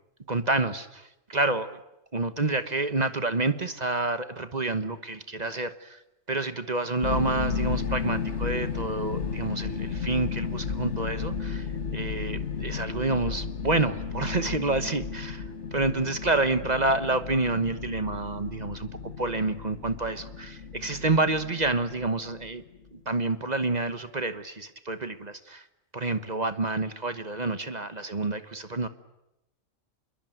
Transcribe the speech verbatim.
Contanos. Claro, uno tendría que naturalmente estar repudiando lo que él quiere hacer, pero si tú te vas a un lado más, digamos, pragmático de todo, digamos, el, el fin que él busca con todo eso, eh, es algo, digamos, bueno, por decirlo así. Pero entonces, claro, ahí entra la, la opinión y el dilema, digamos, un poco polémico en cuanto a eso. Existen varios villanos, digamos, eh, también por la línea de los superhéroes y ese tipo de películas. Por ejemplo, Batman, El Caballero de la Noche, la, la segunda de Christopher Nolan.